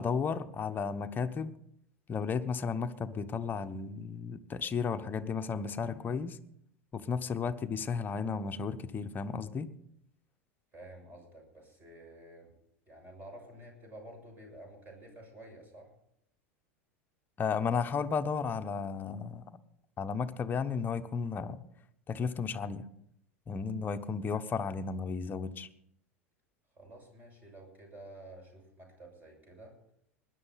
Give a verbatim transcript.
ادور على مكاتب. لو لقيت مثلا مكتب بيطلع التأشيرة والحاجات دي مثلا بسعر كويس، وفي نفس الوقت بيسهل علينا مشاوير كتير، فاهم قصدي؟ فاهم قصدك، بس آه، يعني اللي اعرفه ان هي بتبقى برضو بيبقى مكلفة شوية، صح؟ آه، ما انا هحاول بقى ادور على على مكتب يعني ان هو يكون آه، تكلفته مش عالية، يعني ان هو يكون بيوفر علينا ما بيزودش. خلاص ماشي، لو كده شوف مكتب زي كده